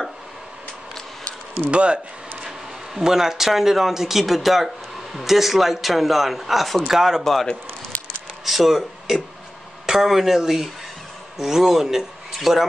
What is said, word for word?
But when I turned it on to keep it dark, this light turned on. I forgot about it, so it permanently ruined it. But I'm